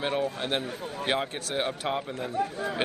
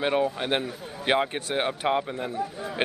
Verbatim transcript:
middle, and then Yacht gets it up top, and then